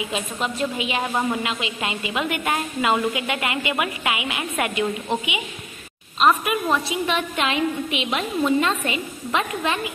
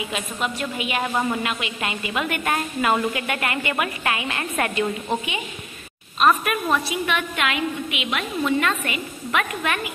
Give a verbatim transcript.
कर सको। अब जो भैया है वह मुन्ना को एक टाइम टेबल देता है। Now look at the time table, time and scheduled. Okay, after watching the time table, Munna said, but when